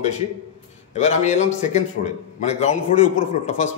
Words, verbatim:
বেশি। এবার আমি এলাম সেকেন্ড ফ্লোরে, মানে গ্রাউন্ড ফ্লোরের উপর ফ্লোরটা, ফার্স্ট